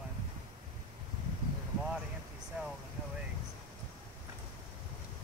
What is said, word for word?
There's a lot of empty cells and no eggs.